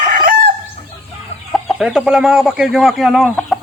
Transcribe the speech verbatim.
So ito pala mga kapakil yung aking ano,